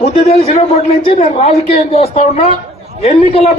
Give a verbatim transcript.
బుద్ధి తెలిసినప్పటి నుంచి నేను రాజకీయం చేస్తా ఉన్నా. ఎన్నికల